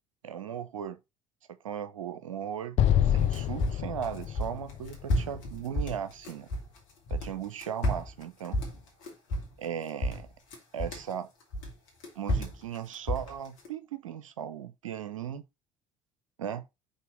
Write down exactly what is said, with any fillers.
É um horror. Só que é um horror, um horror sem susto, sem nada. É só uma coisa pra te agoniar, assim, né? Pra te angustiar ao máximo. Então, é... essa musiquinha só... Pim, pim, pim, só o pianinho, né?